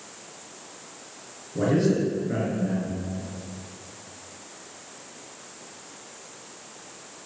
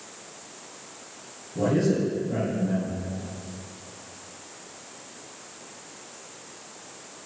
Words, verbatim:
What is it, Remington Avenue?